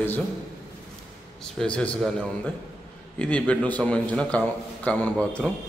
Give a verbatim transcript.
Spaces గానే ఉంది. ఇది బెడ్రూమ్ సంబంధించిన కామన్ బాత్రూమ్.